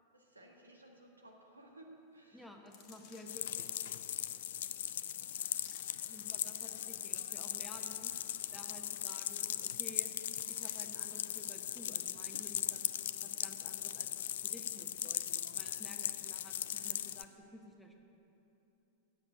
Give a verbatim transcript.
Das ist ja eigentlich eh schon so top. Ja, also es macht die halt glücklich. Und ich glaube, das ist halt das Wichtige, dass wir auch lernen, da halt zu sagen, okay, ich habe halt ein anderes Gefühl bei zu. Also mein Glück ist das was ganz anderes, als was für dich Glück bedeutet. Und ich meine, das merken wir schon, da hat es nicht mehr gesagt, du fühlst dich mehr